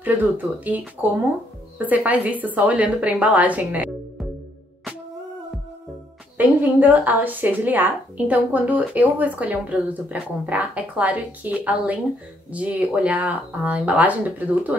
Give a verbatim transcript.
produto. E como você faz isso só olhando para a embalagem, né? Bem-vindo ao Xê de Liá. Então, quando eu vou escolher um produto para comprar, é claro que além de olhar a embalagem do produto,